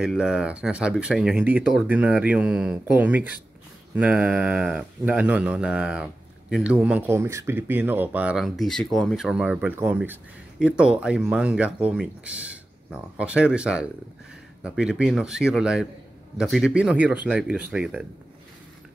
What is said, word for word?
Dahil uh, sinasabi ko sa inyo, hindi ito ordinaryong comics na na ano no na yung lumang comics Pilipino o parang D C Comics or Marvel Comics. Ito ay manga comics. No, Jose Rizal, The Filipino Hero Life, The Filipino Hero's Life Illustrated.